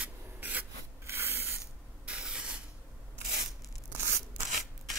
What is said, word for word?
(no speech)